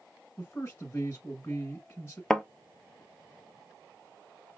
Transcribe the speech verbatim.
The first of these will be considered.